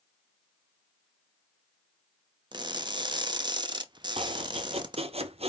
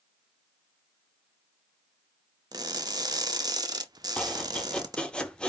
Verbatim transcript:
(no speech)